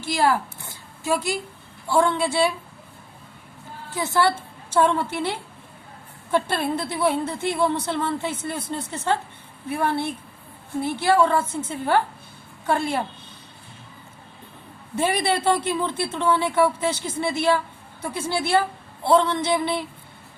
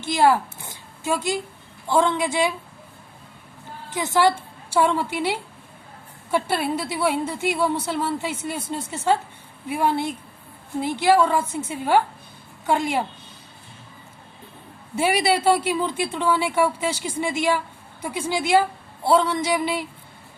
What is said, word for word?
किया, क्योंकि औरंगजेब के साथ चारुमती ने कट्टर हिंदू थी, वो हिंदू थी, वो मुसलमान था, इसलिए उसने उसके साथ विवाह नहीं नहीं किया और राज सिंह से विवाह कर लिया। देवी देवताओं की मूर्ति तुड़वाने का उपदेश किसने दिया? तो किसने दिया? औरंगजेब ने।